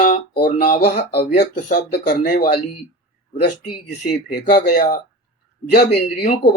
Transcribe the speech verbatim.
और ना वह अव्यक्त शब्द करने वाली वृष्टि जिसे फेंका गया। जब इंद्रियों को